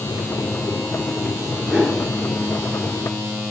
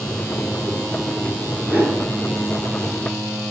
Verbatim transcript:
(no speech)